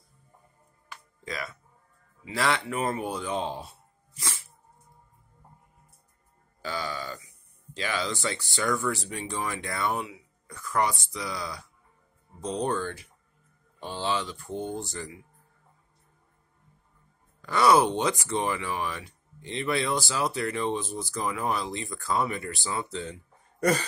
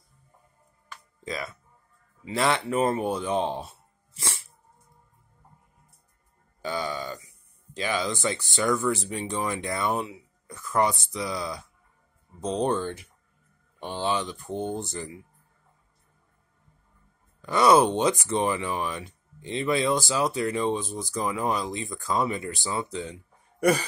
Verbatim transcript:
Yeah. Not normal at all. Uh, yeah, it looks like servers have been going down across the board on a lot of the pools, and oh, what's going on? Anybody else out there know what's, what's going on? Leave a comment or something.